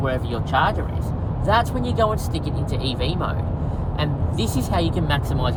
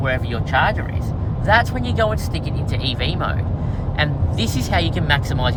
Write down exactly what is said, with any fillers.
wherever your charger is, that's when you go and stick it into E V mode. And this is how you can maximize